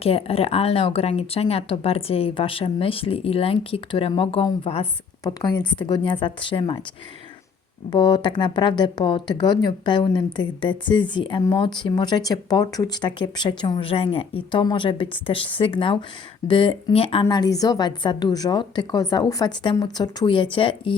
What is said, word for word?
Takie realne ograniczenia to bardziej Wasze myśli i lęki, które mogą Was pod koniec tygodnia zatrzymać. Bo tak naprawdę po tygodniu pełnym tych decyzji, emocji możecie poczuć takie przeciążenie i to może być też sygnał, by nie analizować za dużo, tylko zaufać temu, co czujecie i